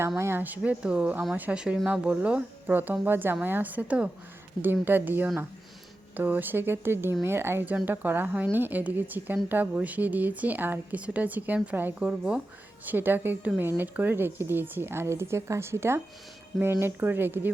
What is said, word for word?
জামাই আসবে, তো আমার শাশুড়ি মা বললো প্রথমবার জামাই আসছে তো ডিমটা দিও না, তো সেক্ষেত্রে ডিমের আয়োজনটা করা হয়নি। এদিকে চিকেনটা বসিয়ে দিয়েছি আর কিছুটা চিকেন ফ্রাই করব, সেটাকে একটু ম্যারিনেট করে রেখে দিয়েছি। আর এদিকে কাশিটা ম্যারিনেট করে রেখে দিব।